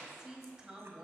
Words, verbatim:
sees Tom